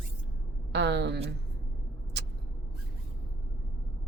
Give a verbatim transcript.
um,